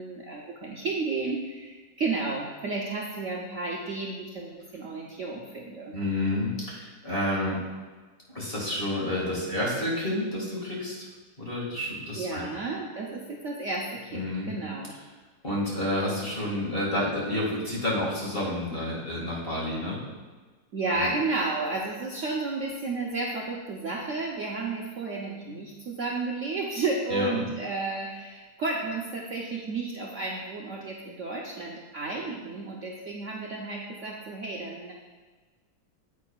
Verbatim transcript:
Äh, wo kann ich hingehen? Genau, vielleicht hast du ja 'n paar Ideen, wie ich da so 'n bisschen Orientierung finde. Mhm. Ähm, ist das schon, äh, das erste Kind, das du kriegst oder sch das zweite? Ja, das ist jetzt das erste Kind, Mhm. genau. Und, äh, hast du schon, äh, da da ihr w zieht dann auch zusammen, da äh, nach Bali, ne? Ja, Ja. genau. Also, es ist schon so 'n bisschen 'ne sehr verrückte Sache. Wir haben jetzt vorher nämlich nicht zusammengelebt Ja. und, äh, konnten uns tatsächlich nicht auf einen Wohnort jetzt in Deutschland einigen und deswegen haben wir dann halt gesagt so: „Hey, dann“